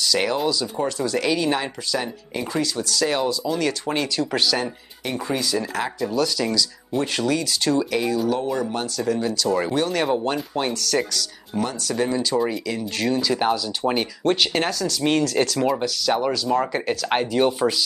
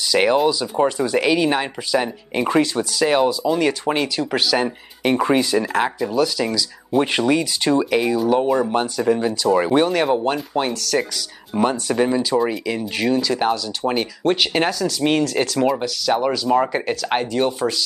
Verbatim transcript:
sales. Of course, there was an eighty-nine percent increase with sales, only a twenty-two percent increase in active listings, which leads to a lower months of inventory. We only have a one point six months of inventory in June two thousand twenty, which in essence means it's more of a seller's market. It's ideal for